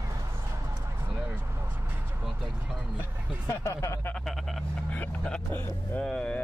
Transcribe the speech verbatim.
Whatever. Bone Thugs Harmony. uh, yeah.